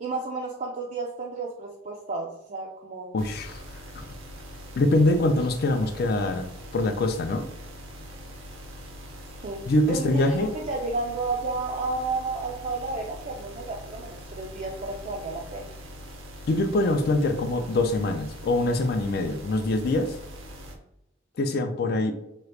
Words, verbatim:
¿Y más o menos cuántos días tendrías presupuestados? O sea, como... Uy, depende de cuánto nos queramos quedar por la costa, ¿no? Sí. Yo creo que este viaje, que ya llegando allá a, al Cabo de la Vega, que vamos a llegar por lo menos tres días para que valga la pena. yo creo que podríamos plantear como dos semanas o una semana y media, unos diez días, que sean por ahí